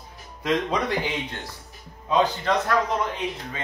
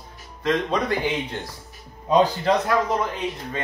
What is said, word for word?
The, what are the ages? Oh, she does have a little age advantage.